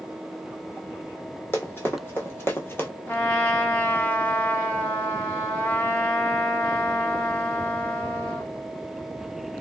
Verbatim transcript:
(no speech)